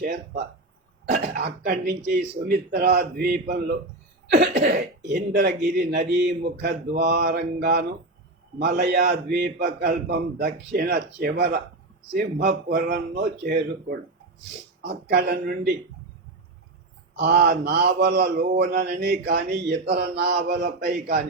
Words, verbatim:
చేర్ప. అక్కడి నుంచి సుమిత్ర ద్వీపంలో ఇంద్రగిరి నదీ ముఖద్వారంగాను, మలయా ద్వీపకల్పం దక్షిణ చివర సింహపురంలో చేరుకోడు. అక్కడ నుండి ఆ నావలలోనని కానీ ఇతర నావలపై కానీ